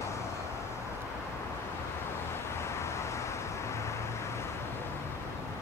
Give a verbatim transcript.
(no speech)